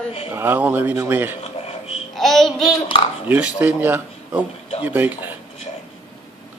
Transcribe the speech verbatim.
Aaron, wie nog meer? Edin. Justin, ja. Oh, je beker.